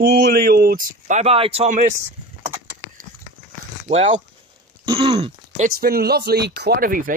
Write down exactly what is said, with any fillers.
Holy odds. Bye bye, Thomas. Well, it's been lovely, quite a evening.